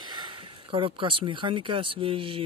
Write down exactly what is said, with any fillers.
Коробка с механика свежая.